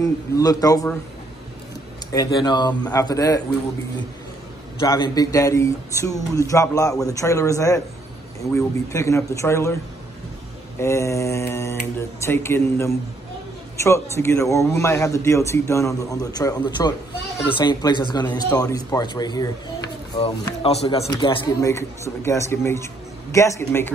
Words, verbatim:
looked over. And then um, after that, we will be driving Big Daddy to the drop lot where the trailer is at. And we will be picking up the trailer and taking the truck to get it, or we might have the D O T done on the on the tra on the truck at the same place that's gonna install these parts right here. Um, also got some gasket maker, some gasket maker, gasket maker.